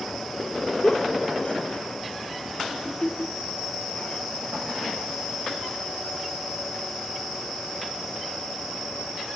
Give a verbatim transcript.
(no speech)